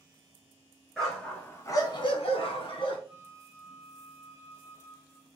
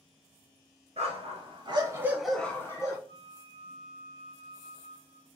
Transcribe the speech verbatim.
(no speech)